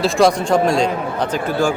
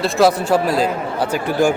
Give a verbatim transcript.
যথেষ্ট আছেন সব মিলে। আচ্ছা একটু দোয়া